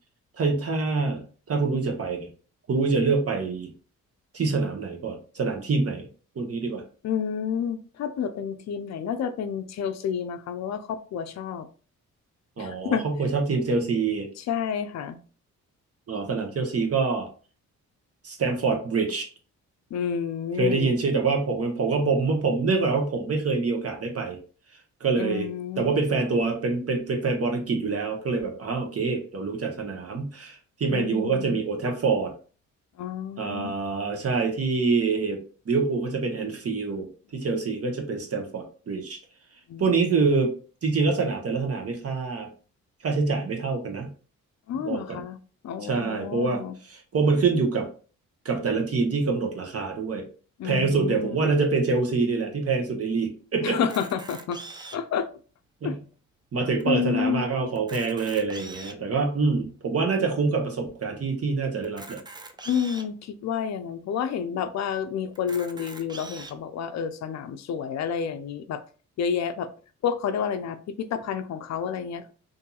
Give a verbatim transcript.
ถ้าถ้าถ้าคุณนุ้ยจะไปเนี่ยคุณนุ้ยจะเลือกไปที่สนามไหนก่อนสนามทีมไหนพูดนี้ดีกว่าอืมถ้าเผื่อเป็นทีมไหนน่าจะเป็นเชลซีนะคะเพราะว่าครอบครัวชอบ อ๋อครอบครัวชอบทีมเชลซีใช่ค่ะอ๋อสนามเชลซีก็สแตมฟอร์ดบริดจ์อืเคยได้ยินมชื่อแต่ว่าผมผมก็ผมผมเนื่องจากว่าผมไม่เคยมีโอกาสได้ไปก็เลอืยแต่ว่าเป็นแฟนมตัวเป็นเป็นเป็นแฟนบอลอังกฤษอยู่แล้วก็เลยแบบอ้าวโอเคเรารู้จักสนามที่แมนยูก็จะมีโอ แทฟฟอร์ดอ๋อ่าอใช่ที่ลิเวอร์พูลก็จะเป็นแอนฟิลด์ที่เชลซีก็จะเป็นสแตมฟอร์ดบริดจ์พวกนี้คือจริงๆแล้วสนามแต่ละสนามไม่ค่าค่าใช้จ่ายไม่เท่ากันนะอ๋อบอกกันเหรอคะอ๋อใช่เพราะว่าเพราะมันขึ้นอยู่กับกับแต่ละทีมที่กำหนดราคาด้วยอืแพงสุดเนี่ยผมว่าน่าจะเป็นเชลซีนี่แหละที่แพงสุดในลีก มาถึงอืเปิดสนามมมาก็เอาของแพงเลยอะไรอย่างเงี้ยแต่ก็อืมผมว่าน่าจะคุ้มกับประสบการณ์ที่ที่น่าจะได้รับแหละอืมคิดว่าอย่างนั้นเพราะว่าเห็นแบบว่ามีคนลงรีวิวแล้วเห็นเขาบอกว่าเออสนามสวยอะไรอย่างงี้แบบเยอะแยะแบบพวกเขาเรียกว่าอะไรนะพิพิธภัณฑ์ของเขาอะไรเงี้ย